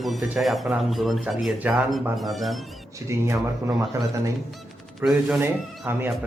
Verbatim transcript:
বলতে চাই, আপনারা আন্দোলন চালিয়ে যান বা না যান সেটি নিয়ে আমার কোনো মাথা ব্যথা নেই। প্রয়োজনে আমি আপনার